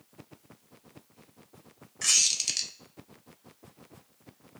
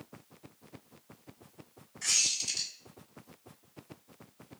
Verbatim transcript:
(no speech)